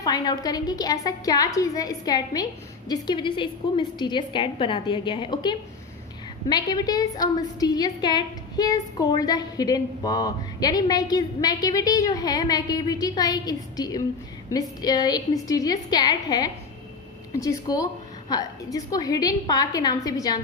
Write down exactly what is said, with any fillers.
Find out करेंगे कि ऐसा क्या चीज़ है इस कैट में जिसकी वजह से इसको मिस्टीरियस कैट बना दिया गया है। Okay, Macavity is a mysterious cat, he is called the hidden पॉ। यानी मैकेविटी जो है, मैकेविटी का एक एक मिस्टीरियस कैट है जिसको जिसको हिडन पॉ के नाम से भी जानते